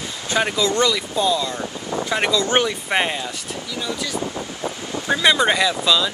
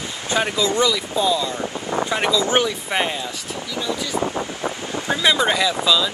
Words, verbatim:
try to go really far, try to go really fast. You know, just remember to have fun.